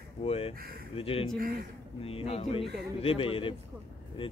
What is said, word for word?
वो है वेजिटेरियन नहीं, नहीं, हाँ, रिब है ये रिब।